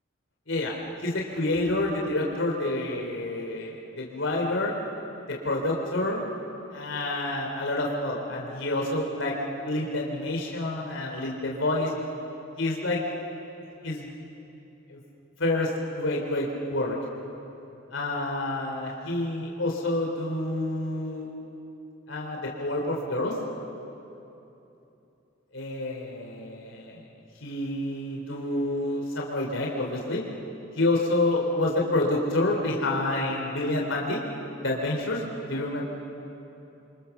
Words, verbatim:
Yeah, yeah. He's the creator, the director, the the writer, the producer, and a lot of well, and he also like lead the animation and lead the voice. He's like his first great great work. Uh, he also do uh, the Powerpuff Girls. Uh, he do Samurai Jack, obviously. He also was the producer behind Billy and Mandy, The Adventures. Do you remember?